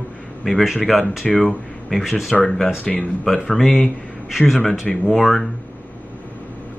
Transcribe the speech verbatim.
Maybe I should have gotten two. Maybe I should start investing. But for me, shoes are meant to be worn.